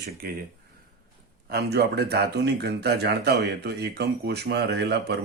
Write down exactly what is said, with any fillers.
શકીએ છીએ. આમ જો આપણે ધાતુની ઘનતા જાણતા હોઈએ તો એકમ કોષમાં રહેલા પરમાણુ